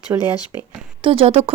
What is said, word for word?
চলে আসবে। তো যতক্ষণ